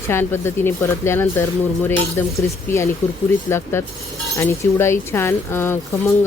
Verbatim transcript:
छान पद्धतीने परतल्यानंतर मुरमुरे एकदम क्रिस्पी आणि कुरकुरीत लागतात आणि चिवडाही छान खमंग